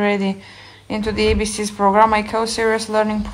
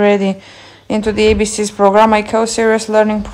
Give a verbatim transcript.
already into the A B C's program, my co-serious learning